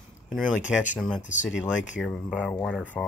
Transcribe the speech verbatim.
Been really catching them at the city lake here by a waterfall.